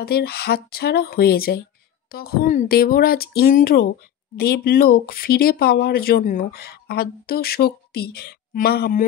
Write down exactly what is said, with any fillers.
তাদের হাতছাড়া হয়ে যায়। তখন দেবরাজ ইন্দ্র দেবলোক ফিরে পাওয়ার জন্য আদ্য শক্তি মা